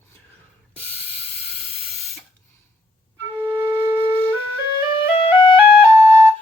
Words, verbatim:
(no speech)